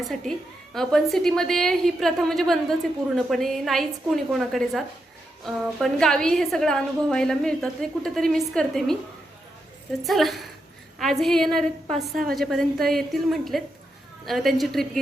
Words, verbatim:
साठी। पण सिटीमध्ये ही प्रथा म्हणजे बंदच आहे पूर्णपणे, नाहीच कोणी कोणाकडे जात। पण गावी हे सगळं अनुभवायला मिळतं, ते कुठेतरी मिस करते मी। तर चला आज हे येणार आहेत पाच सहा वाजेपर्यंत येतील म्हटलेत, त्यांची ट्रिप